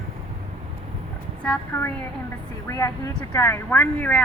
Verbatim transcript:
South Korea Embassy, we are here today, one year out